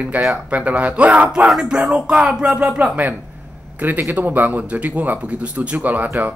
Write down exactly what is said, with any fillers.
kayak pentel head, wah apa nih brand lokal, bla bla bla. Men, kritik itu membangun. Jadi gue nggak begitu setuju kalau ada